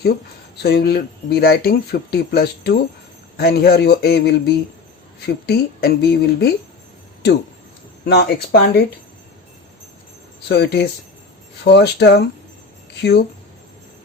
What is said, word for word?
cube. So you will be writing fifty plus two, and here your A will be fifty and B will be two. Now expand it. So it is first term cube